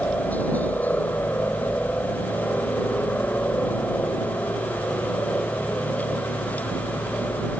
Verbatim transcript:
(no speech)